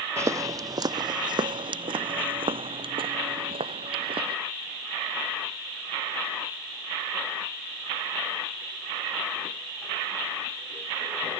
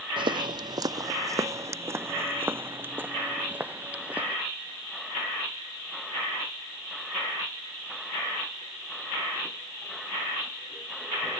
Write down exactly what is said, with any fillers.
(no speech)